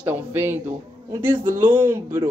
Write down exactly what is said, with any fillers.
Estão vendo um deslumbro